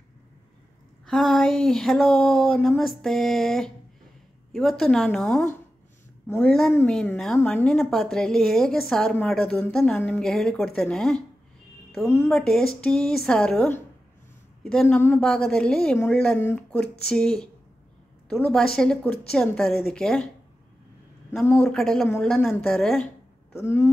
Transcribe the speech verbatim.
Hi hello ನಮಸ್ತೆ. ಇವತ್ತು ನಾನು ಮುಳ್ಳನ್ ಮೀನನ್ನ ಮಣ್ಣಿನ ಪಾತ್ರೆಯಲ್ಲಿ ಹೇಗೆ ಸಾರು ಮಾಡೋದು ಅಂತ ನಾನು ನಿಮಗೆ ಹೇಳಿಕೊಡ್ತೇನೆ. ತುಂಬ ಟೇಸ್ಟಿ ಸಾರು. ಇದನ್ನು ನಮ್ಮ ಭಾಗದಲ್ಲಿ ಮುಳ್ಳನ್ ಕುರ್ಚಿ, ತುಳು ಭಾಷೆಯಲ್ಲಿ ಕುರ್ಚಿ ಅಂತಾರೆ ಇದಕ್ಕೆ. ನಮ್ಮ ಊರ ಕಡೆ ಎಲ್ಲ ಮುಳ್ಳನ್ ಅಂತಾರೆ. ತುಂಬ